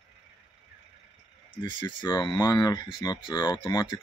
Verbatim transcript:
This is uh, manual, it's not uh, automatic.